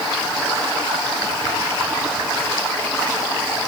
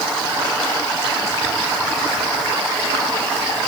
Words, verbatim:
(no speech)